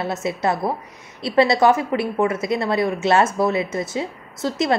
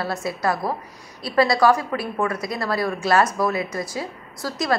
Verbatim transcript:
நல்லா செட் ஆகும். இப்போ இந்த காஃபி புடிங் போடுறதுக்கு இந்த மாதிரி ஒரு கிளாஸ் பவுல் எடுத்து வச்சு சுற்றி